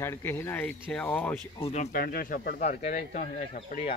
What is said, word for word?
ਛੱਡ ਕੇ ਨਾ ਇੱਥੇ ਉਹ ਉਦੋਂ ਪਿੰਡ ਚੋਂ ਛੱਪੜ ਭਰ ਕੇ ਇੱਕ ਤੋਂ ਛੱਪੜੀ ਆ